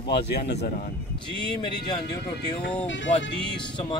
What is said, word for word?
वाजिया नजर आन जी मेरी जान दियो टोटियो वादी समा